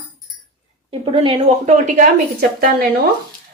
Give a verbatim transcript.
ఇప్పుడు నేను ఒకటొకటిగా మీకు చెప్తాను. నేను